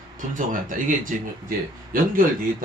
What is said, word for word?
분석을 한다. 이게 이제 이제 연결돼 있다.